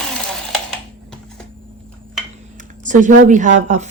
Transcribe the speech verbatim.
So here we have our